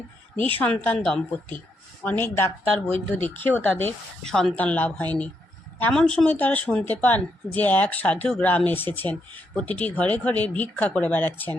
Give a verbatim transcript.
নিঃসন্তান দম্পতি। অনেক ডাক্তার বৈদ্য দেখিয়েও তাদের সন্তান লাভ হয়নি। এমন সময় তারা শুনতে পান যে এক সাধু গ্রামে এসেছেন, প্রতিটি ঘরে ঘরে ভিক্ষা করে বেড়াচ্ছেন।